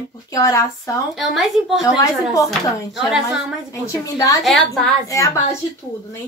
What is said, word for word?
Porque a oração é o mais importante. É o mais importante. A oração é, mais, é o mais importante. A intimidade é a base. É a base de tudo, né?